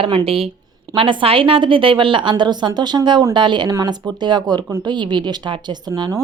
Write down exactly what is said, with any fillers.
అండి. మన సాయినాథుని దయ వల్ల అందరూ సంతోషంగా ఉండాలి అని మనస్ఫూర్తిగా కోరుకుంటూ ఈ వీడియో స్టార్ట్ చేస్తున్నాను.